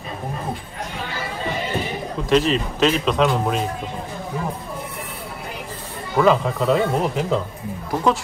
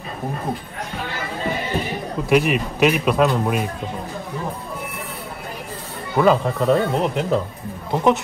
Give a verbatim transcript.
음. 그 돼지, 돼지뼈 삶은 물이니까. 원래 안 칼칼하게 먹어도 된다. 음. 돈코츠